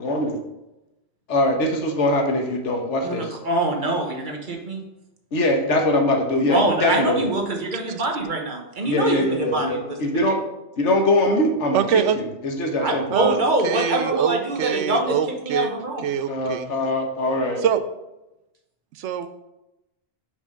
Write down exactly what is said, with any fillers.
Alright, this is what's gonna happen if you don't. Watch this. Oh no, you're gonna kick me? Yeah, that's what I'm about to do. Yeah. Oh, I know you will, because you're gonna get bodied right now. And you yeah, know yeah, you're gonna get bodied. If you don't if you don't go on mute, I'm okay, gonna kick you. It's just that I, oh no, okay, whatever will okay, I do that and y'all just okay, kick me out of the room? Okay, okay. Uh, uh, alright. So so